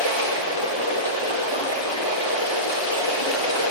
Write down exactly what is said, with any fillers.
(no speech)